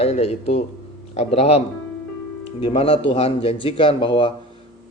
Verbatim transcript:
yaitu Abraham, di mana Tuhan janjikan bahwa